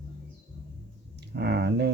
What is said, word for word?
อ่าหนึ่ง